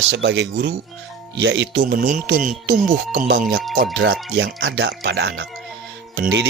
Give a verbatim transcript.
sebagai guru, yaitu menuntun tumbuh kembangnya kodrat yang ada pada anak. Pendidik